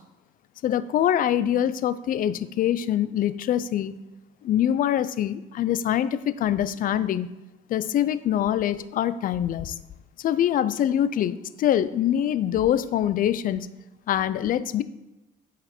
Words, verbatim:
So, the core ideals of the education, literacy, numeracy, and the scientific understanding, the civic knowledge are timeless. So, we absolutely still need those foundations, and let's be